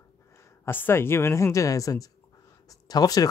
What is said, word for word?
아싸, 이게 왜 행정장에서 작업실에